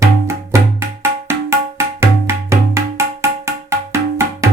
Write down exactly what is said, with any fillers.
(no speech)